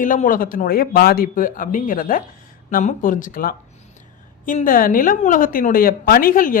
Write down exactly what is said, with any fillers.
நிலமூலகத்தினுடைய பாதிப்பு அப்படிங்கிறத நம்ம புரிஞ்சுக்கலாம். இந்த நிலமூலகத்தினுடைய பணிகள்